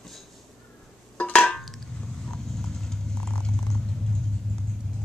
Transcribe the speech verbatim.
(no speech)